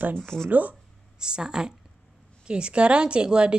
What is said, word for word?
lapan puluh saat. Okey, sekarang cikgu ada